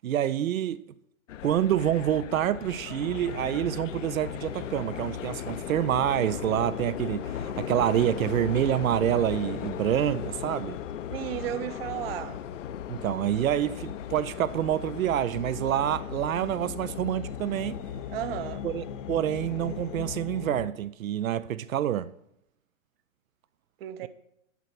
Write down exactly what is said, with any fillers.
E aí, quando vão voltar para o Chile, aí eles vão para o deserto de Atacama, que é onde tem as fontes termais, lá tem aquele, aquela areia que é vermelha, amarela e, e branca, sabe? Sim, já ouvi falar. Então, aí, aí fi- pode ficar para uma outra viagem, mas lá, lá é um negócio mais romântico também, Aham. porém, porém não compensa ir no inverno, tem que ir na época de calor. Entendi.